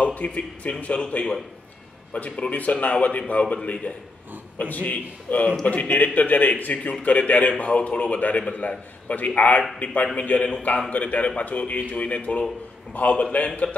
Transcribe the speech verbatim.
ભાવથી ફિલ્મ શરૂ થઈ હોય, પછી પ્રોડ્યુસરના આવવાથી ભાવ બદલાઈ જાય, પછી પછી ડિરેક્ટર જ્યારે એક્ઝિક્યુટ કરે ત્યારે ભાવ થોડો વધારે બદલાય, પછી આર્ટ ડિપાર્ટમેન્ટ જ્યારે એનું કામ કરે ત્યારે પાછો એ જોઈને થોડો ભાવ બદલાય. એમ કરતાં